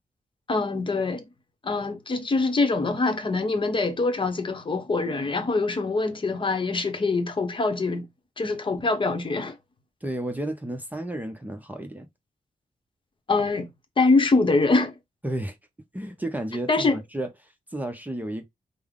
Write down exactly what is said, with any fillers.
嗯，对。嗯，就就是这种的话，可能你们得多找几个合伙人，然后有什么问题的话，也是可以投票决就是投票表决。对，我觉得可能三个人可能好一点。呃，单数的人。对，就感觉至少但是是至少是有一